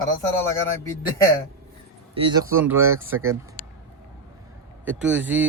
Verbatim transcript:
সারা সারা লাগা নাই বিদ্যে এই যখন রয়ে এক সেকেন্ড একটু জি